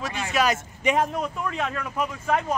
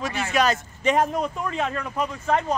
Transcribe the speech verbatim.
with these guys. They have no authority out here on a public sidewalk.